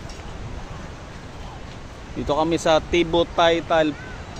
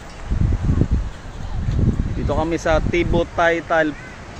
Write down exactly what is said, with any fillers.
Dito kami sa Tibo Taytay